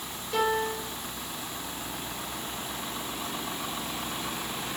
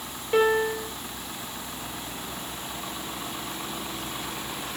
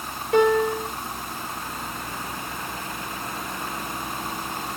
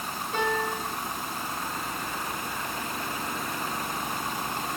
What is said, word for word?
(no speech)